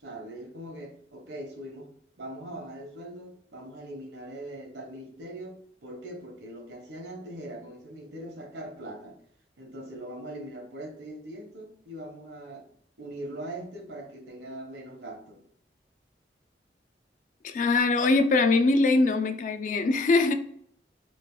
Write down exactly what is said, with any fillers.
O sea, ellos como que, ok, subimos, vamos a bajar el sueldo, vamos a eliminar el, tal ministerio. ¿Por qué? Porque lo que hacían antes era con ese ministerio sacar plata. Entonces lo vamos a eliminar por esto y esto y esto y vamos a unirlo a este para que tenga menos gastos. Claro, oye, pero a mí Milei no me cae bien.